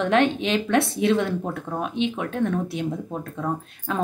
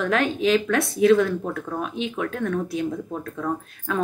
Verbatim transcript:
பதிலாக ஏ ப்ளஸ் இருபதுன்னு போட்டுக்கிறோம் equal to இந்த நூற்றி எண்பது போட்டுக்கிறோம். நம்ம